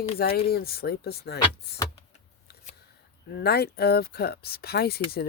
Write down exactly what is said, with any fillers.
Anxiety and sleepless nights. Knight of Cups, Pisces energy.